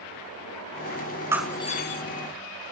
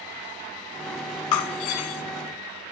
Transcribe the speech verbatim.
(no speech)